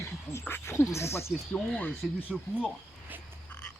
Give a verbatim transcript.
Ils poseront pas de questions, c'est du secours.